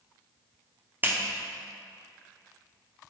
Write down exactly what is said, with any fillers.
(no speech)